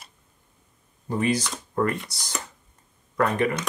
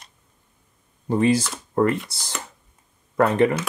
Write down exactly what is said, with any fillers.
Louise Oritz, Brian Goodwin,